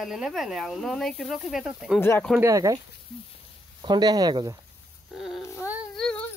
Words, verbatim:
ले नेबे ने आ न नै के रखबे तते जा खंडिया है काय खंडिया है गजा